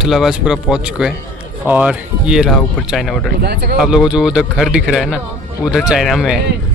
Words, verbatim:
चला बस पूरा पहुँच चुके हैं और ये रहा ऊपर चाइना बॉर्डर। आप लोगों को जो उधर घर दिख रहा है ना, उधर चाइना में है।